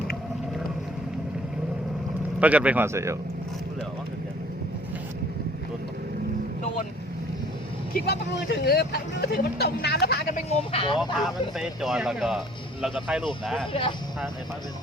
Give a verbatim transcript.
ประกันไปหัวเสียวเหลือว่าโดนโดนคิดว่ามือถือมือถือมันจมน้ำแล้วพากันไปงมหาพามันไปจอดแล้วก็แล้วก็ถ่ายรูปนะถ้าไอ้ป้า